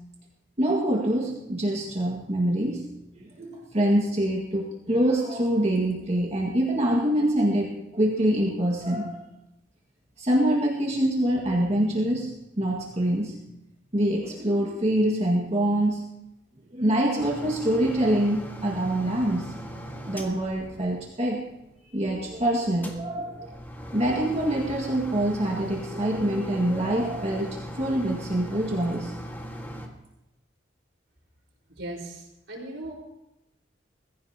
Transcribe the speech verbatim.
No photos, just uh, memories. Friends stayed too close through daily play, and even arguments ended quickly in person. Summer vacations were adventurous, not screens. We explored fields and ponds. Nights were for storytelling around lamps. The world felt big, yet personal. Waiting for letters or calls added excitement, and life felt full with simple joys. Yes, and you know,